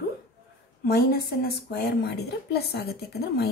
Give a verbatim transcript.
to ಮೈನಸನ್ನು square ಮಾಡಿದರೆ plus ಆಗುತ್ತೆ, ಯಾಕಂದರೆ ಮೈ